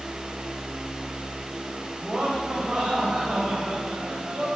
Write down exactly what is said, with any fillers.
(no speech)